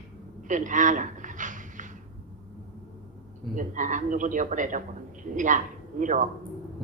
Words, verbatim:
เกินห้าละเกินห้าอยู่คนเดียวก็ได้ดอกยากนี่หรอก